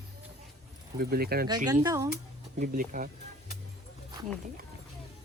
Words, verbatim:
Bibili ka ng tree? Gaganda oh. Bibili ka? Hindi.